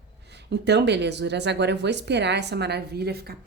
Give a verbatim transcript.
Então, belezuras, agora eu vou esperar essa maravilha ficar